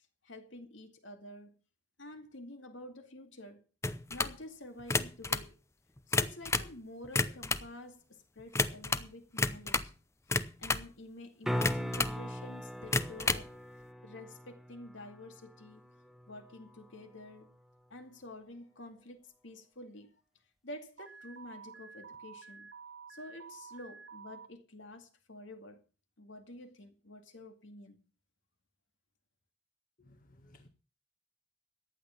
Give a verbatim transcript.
helping each other, and thinking about the future, not just surviving today. So it's like a moral compass spread along with knowledge and ima- imagine generations that grow respecting diversity, working together, and solving conflicts peacefully. That's the true magic of education. So it's slow, but it lasts forever. What do you think? What's your opinion?